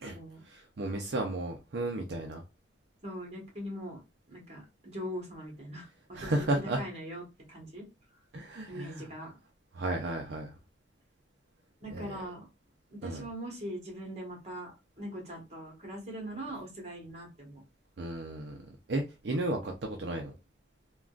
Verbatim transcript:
もうメスはもうふんみたいな。そう逆にもうなんか女王様みたいな私は高いのよって感じイメージがはいはいはいだから、えー、私はもし自分でまた猫ちゃんと暮らせるならオスがいいなって思う。うーんえ犬は飼ったことないの？